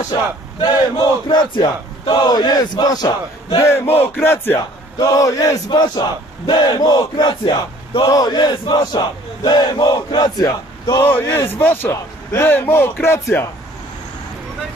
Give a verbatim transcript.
wasza demokracja, to jest wasza demokracja, to jest wasza demokracja, to jest wasza demokracja, to jest wasza demokracja.